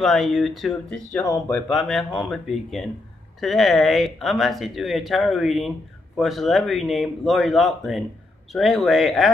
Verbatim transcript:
Hi YouTube, this is your homeboy Batman Home Beacon. Today, I'm actually doing a tarot reading for a celebrity named Lori Loughlin. So anyway,